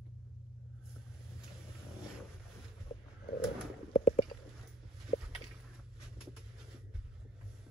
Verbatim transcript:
(no speech)